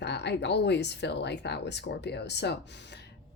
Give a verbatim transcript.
that. I always feel like that with Scorpios. So